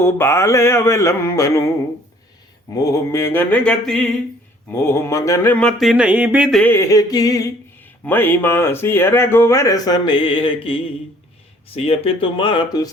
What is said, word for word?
बाल अवलंबनु मोह मगन गति मोह मगन मति नहीं विदेह की महिमा सिय रघुवर स्नेह की सिय पितु मातु